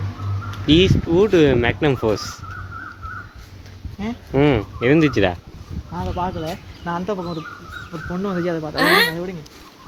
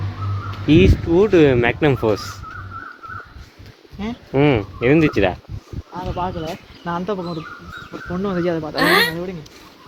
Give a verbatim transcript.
Eastwood Magnum force. ம் இருந்துச்சுடா. நான் அதை பார்க்கல. நான் அந்த பக்கம் ஒரு பொண்ணு வந்துச்சு, அதை பார்த்தேன். விடுங்க.